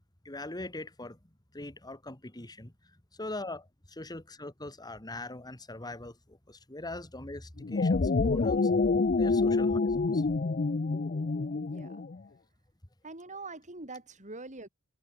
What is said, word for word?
evaluated for threat or competition. So the social circles are narrow and survival focused, whereas domestications broadens their social horizons. Yeah. And you know, I think that's really a